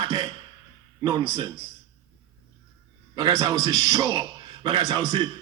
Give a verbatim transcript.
Nonsense. Because I will say show up. Because I will say